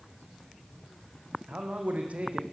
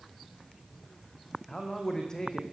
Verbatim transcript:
How long would it take it